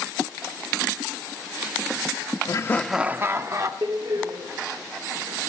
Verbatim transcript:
(no speech)